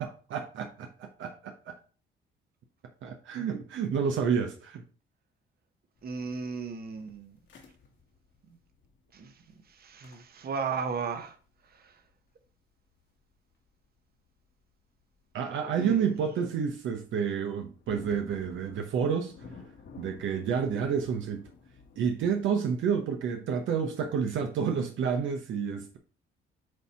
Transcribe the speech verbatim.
No lo sabías. Mm. Wow. Hay una hipótesis, este, pues de, de, de, de foros, de que Jar Jar es un Sith. Y tiene todo sentido porque trata de obstaculizar todos los planes y este.